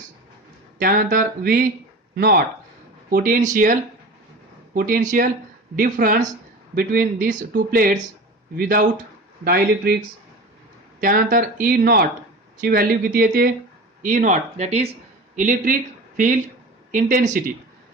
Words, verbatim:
त्यानंतर V not potential potential difference between this to plates without dielectrics. त्यानंतर E not ची value किती येते, E not that is electric field intensity.